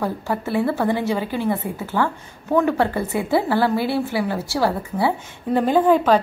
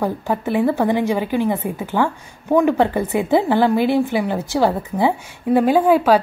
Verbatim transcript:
பத்துலேருந்து பதினஞ்சு வரைக்கும் நீங்கள் சேர்த்துக்கலாம். பூண்டு பற்கள் சேர்த்து நல்லா மீடியம் ஃப்ளேமில் வச்சு வதக்குங்க. இந்த மிளகாய் பார்த்து